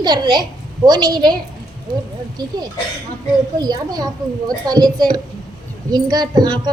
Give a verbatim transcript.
कर रहे वो नहीं रहे, ठीक है। आपको याद है, आप बहुत पहले से इनका